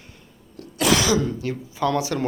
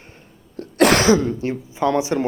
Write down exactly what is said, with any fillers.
এই ফার্মাসের